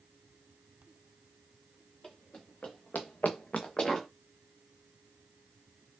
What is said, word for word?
(no speech)